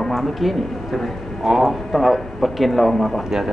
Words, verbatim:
ออกมาเมื่อกี้นี่ใช่ไหมอ๋อต้องเอาประเก็นเราออกมาก่อนเดี๋ยว